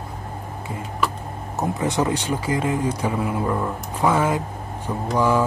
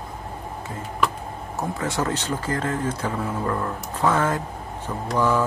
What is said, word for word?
Okay. Compressor is located in terminal number five. So one